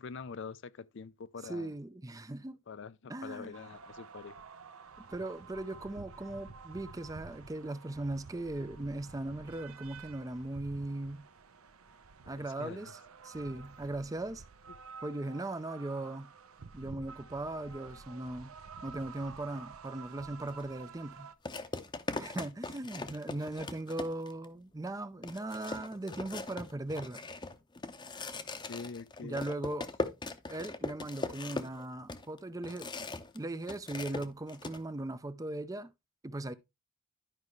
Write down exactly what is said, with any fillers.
enamorado saca tiempo para, Sí, para, para ver a, a su pareja. pero, pero yo como, como vi que, esa, que las personas que me estaban a mi alrededor como que no eran muy agradables, Gracias. sí, agraciadas, pues yo dije, no, no, yo, yo muy ocupado, yo eso no, no tengo tiempo para, para una relación para perder el tiempo. No, no, no tengo nada, nada de tiempo para perderlo. Ok, Ya ok. luego él me mandó como una foto, yo le dije, le dije eso y él luego como que me mandó una foto de ella y pues ahí